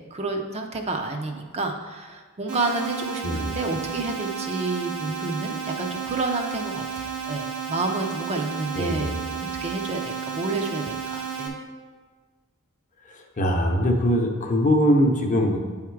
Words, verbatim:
그런 상태가 아니니까 뭔가는 해 주고 싶은데 어떻게 해야 될지 모르는 약간 좀 그런 상태인 것 같아요. 네. 마음은 뭐가 있는데 네네. 어떻게 해 줘야 될까? 뭘 해 줘야 될까? 네. 야 근데 그 그 부분 지금